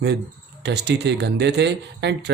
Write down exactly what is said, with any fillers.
with dusty थे, गंदे थे एंड